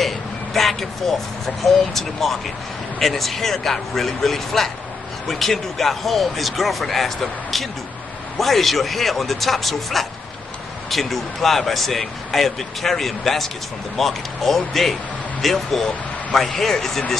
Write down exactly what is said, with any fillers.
back and forth from home to the market, and his hair got really, really flat. When Kendu got home, his girlfriend asked him, "Kendu, why is your hair on the top so flat?" Kendu replied by saying, "I have been carrying baskets from the market all day. Therefore, my hair is in this